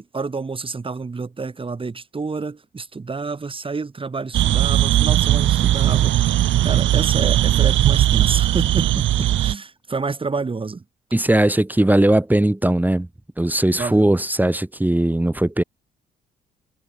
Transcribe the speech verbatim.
hora do almoço eu sentava na biblioteca lá da editora, estudava, saía do trabalho, estudava, final de semana estudava. Cara, essa é, é a época mais tensa. Foi a mais trabalhosa. E você acha que valeu a pena então, né? O seu Valeu. esforço, você acha que não foi